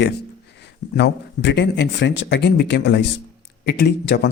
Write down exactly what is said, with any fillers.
Okay. Now Britain and French again became allies. Italy, Japan